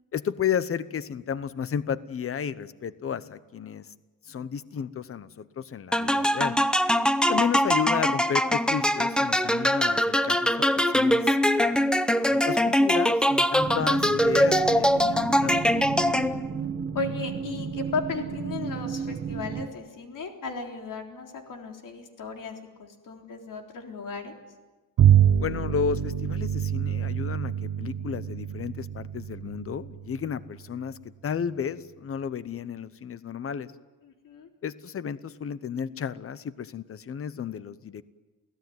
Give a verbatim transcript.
Esto puede hacer que sintamos más empatía y respeto hacia quienes son distintos a nosotros en la vida real. También nos ayuda a romper prejuicios y nos anima a acercarnos a personas de otras culturas sin tantas ideas preconcebidas. Oye, ¿y qué papel tienen los festivales de cine al ayudarnos a conocer historias y costumbres de otros lugares? Bueno, los festivales de cine ayudan a que películas de diferentes partes del mundo lleguen a personas que tal vez no lo verían en los cines normales. Ujú. Estos eventos suelen tener charlas y presentaciones donde los directores